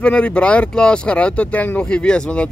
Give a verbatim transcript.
wanneer die Braaier klaar is, gaan Routotang nog nie wees, want